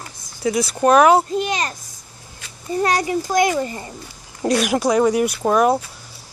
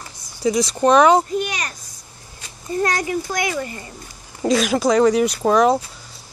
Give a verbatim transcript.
To the squirrel? Yes. And I can play with him. You're going to play with your squirrel?